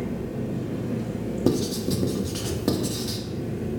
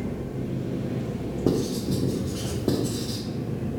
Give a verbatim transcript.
(no speech)